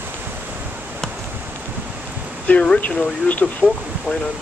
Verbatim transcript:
The original used a focal point on